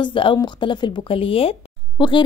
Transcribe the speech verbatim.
او مختلف البقوليات وغير